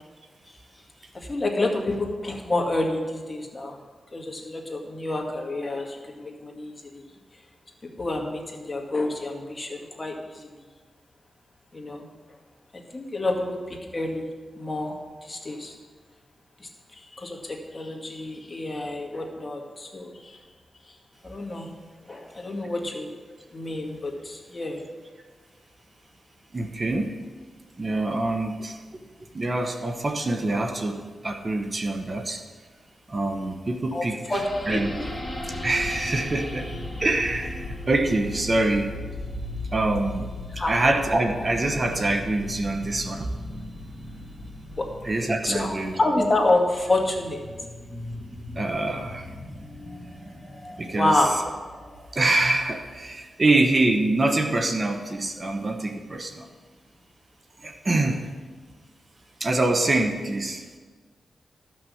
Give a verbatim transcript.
I feel like a lot of people peak more early these days now because there's a lot of newer careers. You can make money easily. So people are meeting their goals, their ambition quite easily. You know, I think a lot of people peak early more these days this, because of technology, A I, whatnot. So I don't know. I don't know what you mean, but yeah. Okay. Yeah, and yes, unfortunately, I have to agree with you on that. Um, people pick Unfortunately, early. Okay, sorry. Um, I had I, I just had to agree with you on this one. what? I just had to So agree how is that unfortunate? uh, because Wow. hey hey, nothing personal, please. Um, don't take it personal. As I was saying, please.